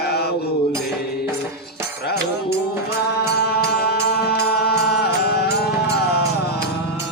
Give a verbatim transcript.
ప్రభులే ప్రభువా